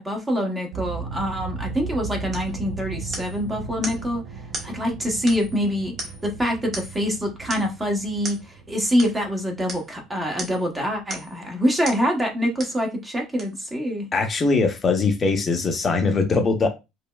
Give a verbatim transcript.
Buffalo nickel, um, I think it was like a nineteen thirty-seven Buffalo nickel. I'd like to see if maybe the fact that the face looked kind of fuzzy, see if that was a double uh, a double die. I, I wish I had that nickel so I could check it and see. Actually, a fuzzy face is a sign of a double die.